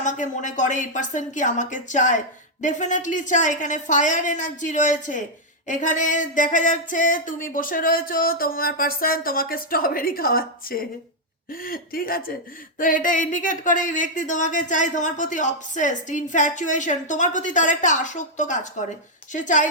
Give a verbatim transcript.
আমাকে মনে করে, এই পার্সন কি আমাকে চায়? ডেফিনেটলি চায়। এখানে ফায়ার এনার্জি রয়েছে। এখানে দেখা যাচ্ছে তুমি বসে রয়েছো, তোমার পার্সন তোমাকে স্ট্রবেরি খাওয়াচ্ছে, ঠিক আছে? তো এটা ইন্ডিকেট করে এই ব্যক্তি তোমাকে চাই, তোমার প্রতি অবসেসড, ইনফ্যাচুয়েশন, তোমার প্রতি তার একটা আসক্ত কাজ করে। সে চাই